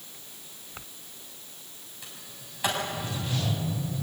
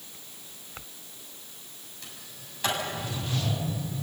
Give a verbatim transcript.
(no speech)